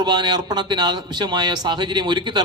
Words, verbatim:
കുർബാന അർപ്പണത്തിന് ആവശ്യമായ സാഹചര്യം ഒരുക്കി